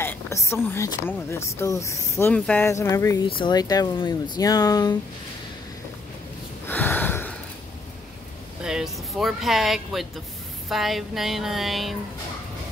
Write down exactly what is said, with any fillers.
So much more. There's still Slim Fast. I remember you used to like that when we was young. There's the four pack with the five ninety-nine.